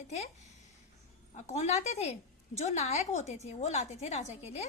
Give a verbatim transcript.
थे, कौन लाते थे? जो नायक होते थे वो लाते थे राजा के लिए